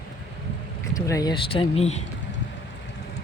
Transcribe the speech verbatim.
które jeszcze mi